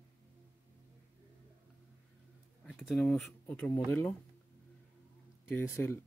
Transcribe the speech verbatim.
Aquí tenemos otro modelo que es el